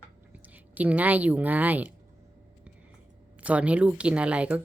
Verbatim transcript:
กินง่ายอยู่ง่ายสอนให้ลูกกินอะไรก็